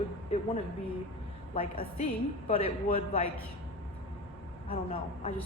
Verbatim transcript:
It wouldn't be like a thing, but it would like, I don't know. I just